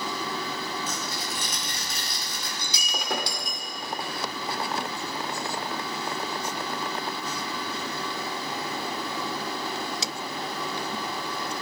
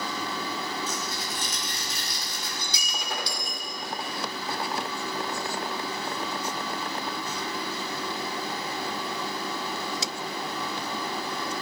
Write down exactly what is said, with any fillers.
(no speech)